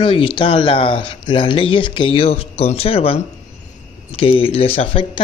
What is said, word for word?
Y están las, las leyes que ellos conservan, que les afectan